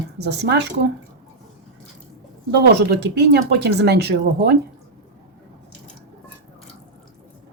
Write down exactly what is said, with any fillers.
засмажку. Довожу до кипіння, потім зменшую вогонь.